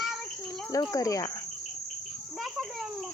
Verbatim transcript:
लवकर या.